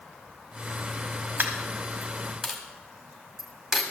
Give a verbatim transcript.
(no speech)